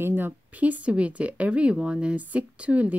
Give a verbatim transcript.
in a peace with everyone and seek to live